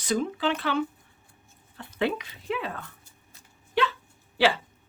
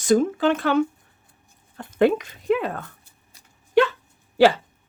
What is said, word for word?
soon gonna come, I think, yeah. Yeah, yeah,